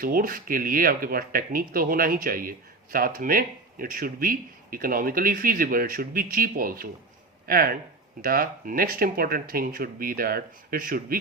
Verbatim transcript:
source के लिए आपके पास टेक्निक तो होना ही चाहिए, साथ में it should be economically feasible, it should be cheap also, and the next important thing should be that it should be